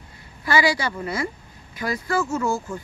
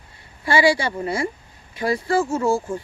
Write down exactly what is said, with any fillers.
살해자분은 결석으로 곧